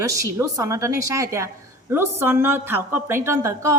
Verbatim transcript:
有时路上那等你晒的，路上那头个本装的个